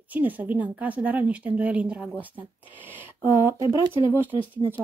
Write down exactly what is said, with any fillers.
ține să vină în casă, dar are niște îndoieli în dragoste. Pe brațele voastre țineți o